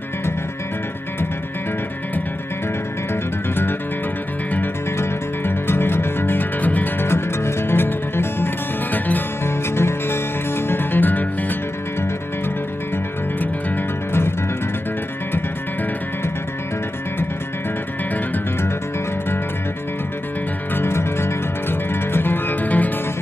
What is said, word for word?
(no speech)